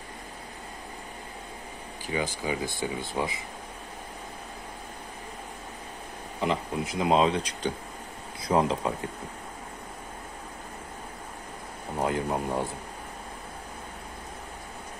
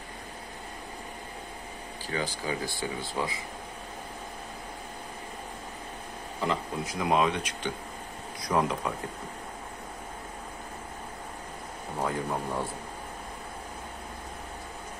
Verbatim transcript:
Kiraz karideslerimiz var. Ana, bunun içinde mavi de çıktı. Şu anda fark ettim. Onu ayırmam lazım.